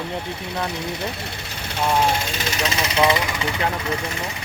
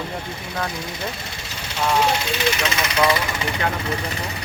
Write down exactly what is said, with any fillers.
પુણ્યતિથિના નિમિત્તે આ બ્રહ્મ ભાવ ભૂખ્યાના ભોજનનો